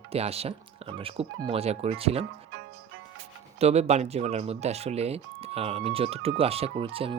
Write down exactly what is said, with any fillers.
তে আসা, আমরা খুব মজা করেছিলাম। তবে বাণিজ্য মেলার মধ্যে আসলে আমি যতটুকু আশা করেছি আমি